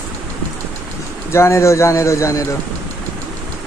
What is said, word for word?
जाने दो जाने दो जाने दो